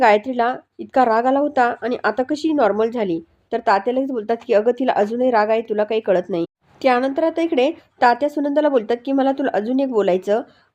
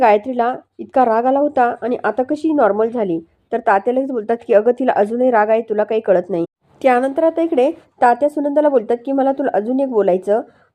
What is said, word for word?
गायत्रीला इतका राग आला होता आणि आता कशी नॉर्मल झाली तर तात्यालाच बोलतात की अगं तिला अजूनही राग आहे, तुला काही कळत नाही. त्यानंतर आता इकडे तात्या सुनंदाला बोलतात की मला तुला अजून एक बोलायचं.